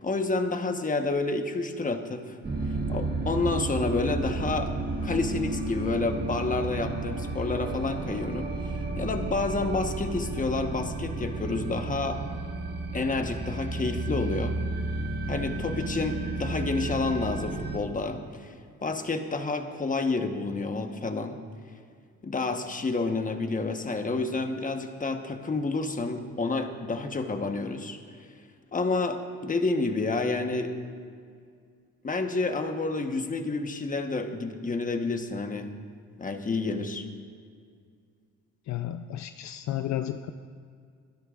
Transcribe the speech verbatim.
O yüzden daha ziyade böyle iki üç tur atıp ondan sonra böyle daha calisthenics gibi böyle barlarda yaptığım sporlara falan kayıyorum. Ya da bazen basket istiyorlar, basket yapıyoruz. Daha enerjik, daha keyifli oluyor. Hani top için daha geniş alan lazım futbolda. Basket daha kolay yeri bulunuyor falan. Daha az kişiyle oynanabiliyor vesaire. O yüzden birazcık daha takım bulursam ona daha çok abanıyoruz. Ama dediğim gibi ya yani bence ama bu arada yüzme gibi bir şeyler de yönelebilirsin hani belki iyi gelir. Ya açıkçası sana birazcık